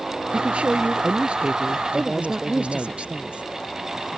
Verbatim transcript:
He could show you a newspaper with almost every note.